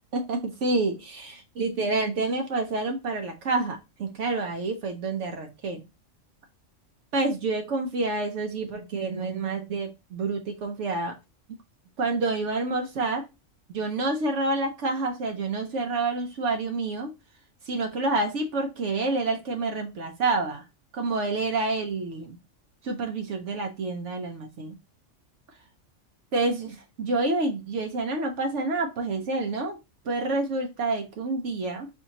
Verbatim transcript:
Sí, literal, entonces me pasaron para la caja. Y claro, ahí fue donde arranqué. Pues yo he confiado, eso sí, porque no es más de bruta y confiada. Cuando iba a almorzar, yo no cerraba la caja, o sea, yo no cerraba el usuario mío, sino que lo hacía así porque él era el que me reemplazaba, como él era el supervisor de la tienda del almacén. Entonces, yo iba y yo decía, no, no pasa nada, pues es él, ¿no? Pues resulta de que un día